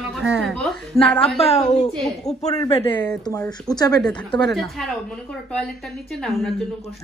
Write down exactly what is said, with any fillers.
না আব্বা উপরের বেডে তোমার উঁচা বেডে থাকতে পারে না, ছাড়াও মনে করো টয়লেটটা নিচে না, ওনার জন্য কষ্ট।